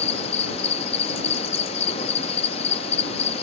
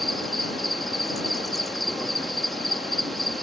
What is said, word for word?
(no speech)